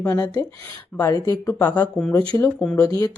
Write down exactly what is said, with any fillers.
বানাতে। বাড়িতে একটু পাকা কুমড়ো ছিল, কুমড়ো দিয়ে